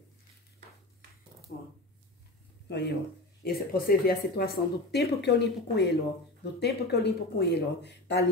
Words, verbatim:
Ó. Aí, ó. Esse, pra você ver a situação do tempo que eu limpo com ele, ó. Do tempo que eu limpo com ele, ó. Tá